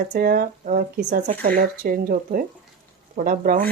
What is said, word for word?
त्याचा खिसाचा colour change होतोय, थोडा ब्राऊन